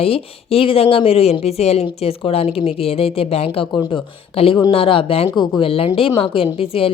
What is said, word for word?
ఈ విధంగా మీరు ఎన్పిసిఐ లింక్ చేసుకోవడానికి మీకు ఏదైతే బ్యాంక్ అకౌంట్ కలిగి ఉన్నారో ఆ బ్యాంకుకు వెళ్ళండి. మాకు ఎన్పిసిఐ